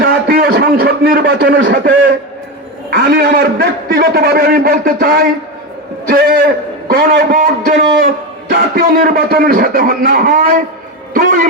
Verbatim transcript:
জাতীয় সংসদ নির্বাচনের সাথে আমি আমার ব্যক্তিগতভাবে আমি বলতে চাই যে গণভোট যেন জাতীয় নির্বাচনের সাথে না হয়। দুই